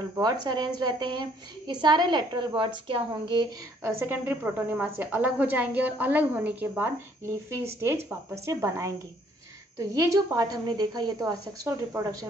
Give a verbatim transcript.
Bonds arrange रहते हैं। ये सारे लेटरल बॉन्ड्स क्या होंगे, सेकेंडरी प्रोटोनेमा से अलग हो जाएंगे और अलग होने के बाद लीफी स्टेज वापस से बनाएंगे। तो ये जो पार्ट हमने देखा ये तो असेक्सुअल रिप्रोडक्शन